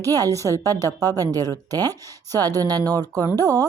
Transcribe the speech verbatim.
ಹಾಗೆ ಅಲ್ಲಿ ಸ್ವಲ್ಪ ದಪ್ಪ ಬಂದಿರುತ್ತೆ. ಸೊ ಅದನ್ನು ನೋಡಿಕೊಂಡು